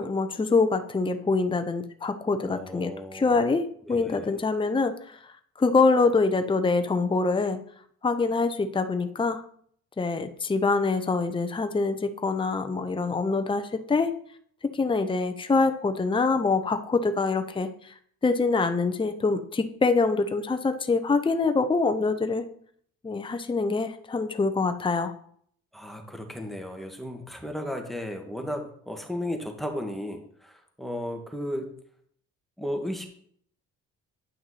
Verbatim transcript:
뭐 주소 같은 게 보인다든지 바코드 같은 게 또 어. QR이 네네. 보인다든지 하면은 그걸로도 이제 또 내 정보를 확인할 수 있다 보니까 이제 집안에서 이제 사진을 찍거나 뭐 이런 업로드하실 때 특히나 이제 QR 코드나 뭐 바코드가 이렇게 뜨지는 않는지 또 뒷배경도 좀 샅샅이 확인해 보고 업로드를 예 하시는 게 참 좋을 것 같아요. 아 그렇겠네요. 요즘 카메라가 이제 워낙 어 성능이 좋다 보니 어 그 뭐 의식